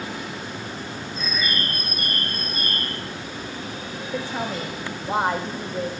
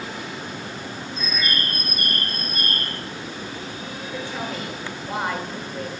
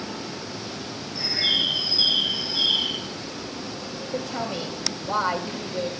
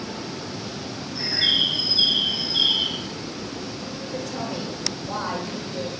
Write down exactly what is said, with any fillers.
Tell me, why did you do it?